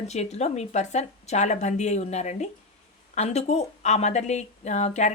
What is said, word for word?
చేతిలో మీ పర్సన్ చాలా బందీ అయి ఉన్నారండి. అందుకు ఆ మదర్లీ క్యారెక్టర్